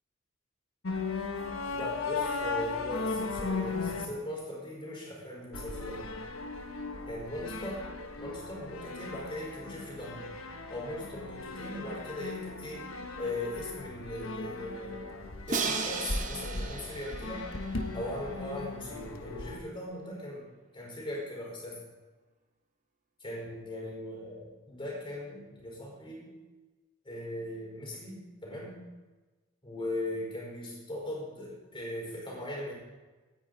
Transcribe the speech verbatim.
لا بص، هي سلسلة سلسلة مونستر دي دي مش أفلام، دي مسلسلات. يعني مونستر مونستر ممكن تكتب بعد كده يكتب جيفري دهر، أو مونستر نقطتين وبعد كده يكتب إيه، آه اسم ال ال- اسم الشخص مثلا إذا كان سيريال كيلر أو عالم أو عالم مثير. يعني جيفري دهر ده كان كان سيريال كيلر أساسا. كان يعني م- ده كان يا صاحبي آه مثلي تمام، وكان بيصطاد آه، فئة معينة من